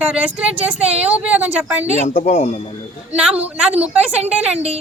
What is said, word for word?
Estimate చేస్తే ఏం ఉపయోగం చెప్పండి? నాది ముప్పై సెంటేనండి.